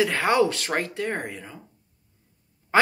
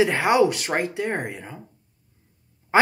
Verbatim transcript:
house right there, you know.